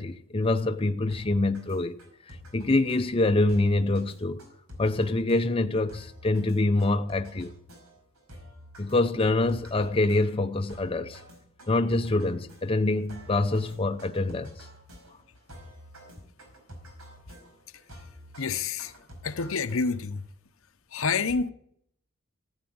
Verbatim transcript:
It was the people she met through it. Degree gives you alumni networks too, but certification networks tend to be more active because learners are career focused adults, not just students attending classes for attendance. Yes, I totally agree with you. Hiring